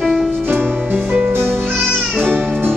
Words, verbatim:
(no speech)